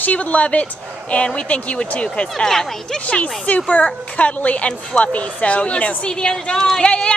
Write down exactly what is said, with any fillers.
She would love it, and we think you would too, because uh, she's super cuddly and fluffy. So, she wants you know, to see the other dog. Yeah, yeah, yeah.